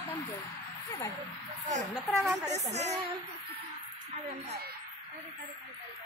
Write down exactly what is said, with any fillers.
Também. Você vai. Não, para lá, para